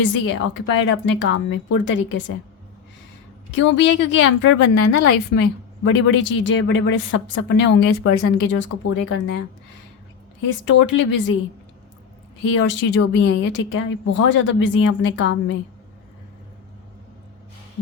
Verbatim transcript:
Busy है, occupied अपने काम में पूरी तरीके से। क्यों भी है? क्योंकि एम्परर बनना है ना लाइफ में, बड़ी बड़ी चीज़ें, बड़े बड़े सप सपने होंगे इस पर्सन के जो उसको पूरे करने हैं। ही इज़ टोटली बिजी, ही और शी जो भी हैं ये, ठीक है, बहुत ज़्यादा बिजी हैं अपने काम में।